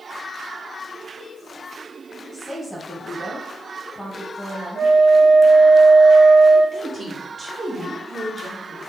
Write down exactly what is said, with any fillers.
Say something, Udo. Bobby Corn. eighty-two.